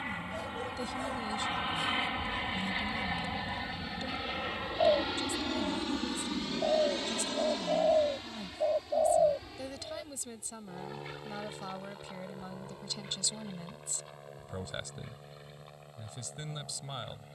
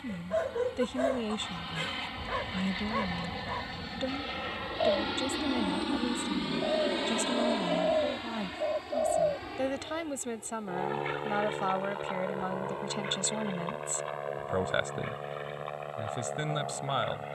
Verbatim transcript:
The humiliation of it, and the dilemma. Don't, don't, just a minute, listen, just a moment. Why, listen. Though the time was midsummer, not a flower appeared among the pretentious ornaments. Protested. If his thin lips smiled,